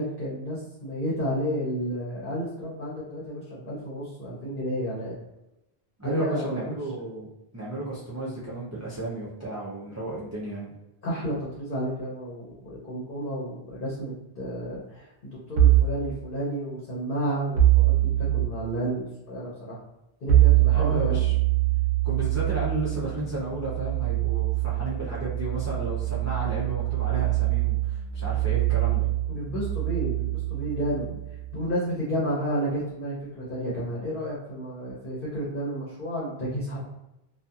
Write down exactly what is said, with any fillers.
كان ناس ميتة عليه. الأقل سكراب عندك دلوقتي يا باشا بألف ونص وألفين جنيه يعني. ايوه يا باشا، الدنيا مش ونعمله نعمله كاستمايزد كمان بالاسامي وبتاع ونروق الدنيا يعني. أحلى تطريز عليه كاميرا وجمجمة ورسمة آه، الدكتور الفلاني الفلاني وسماعة، والحوارات دي بتاكل مع العيال الصغيرة بصراحة. الدنيا فيها بتبقى اه حلوة يا يعني. باشا، كنت بالذات العيال اللي لسه داخلين سنه اولى فاهم، هيبقوا فرحانين بالحاجات دي. ومثلا لو السماعه على العلبه مكتوب عليها اساميهم، مش عارف ايه الكلام ده. بيتبسطوا بيه بيتبسطوا بيه جامد. بمناسبة الجامعة بقى، أنا جت في دماغي فكرة تانية كمان. إيه رأيك في, الم... في فكرة نعمل مشروع لتجهيز حفلة؟